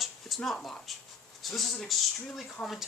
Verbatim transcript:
it's not much. So this is an extremely common